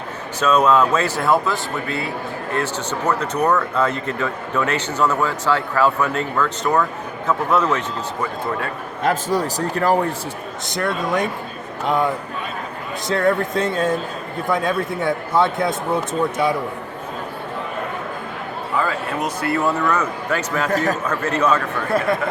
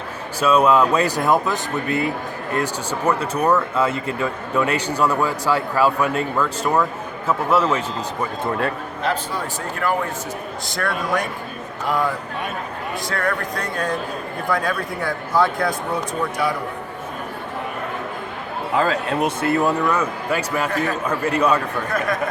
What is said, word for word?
So uh, ways to help us would be is to support the tour. Uh, you can do donations on the website, crowdfunding, merch store. A couple of other ways you can support the tour, Nick. Absolutely. So you can always just share the link, uh, share everything, and you can find everything at podcast world tour dot org. All right, and we'll see you on the road. Thanks, Matthew, our videographer.